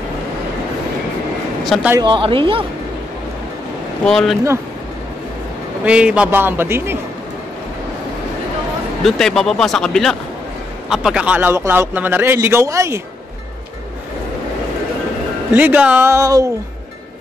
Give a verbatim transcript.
Saan tayo aariya? Wala na. May babaan ba din eh? Doon tayo bababa sa kabila. Ah, pagkakalawak-lawak naman na rin. Ligaw ay! Ligaw!